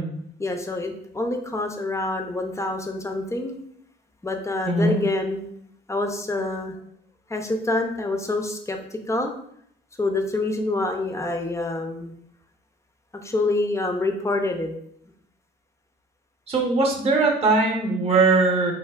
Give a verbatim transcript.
Yeah, so it only cost around one thousand something. But uh, then Mm-hmm. again, I was uh, hesitant. I was so skeptical. So that's the reason why I um, actually um, reported it. So was there a time where